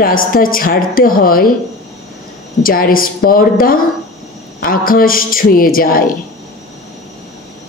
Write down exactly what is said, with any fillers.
রাস্তা ছাড়তে হয় যার স্পর্ধা আকাশ ছুঁয়ে যায়।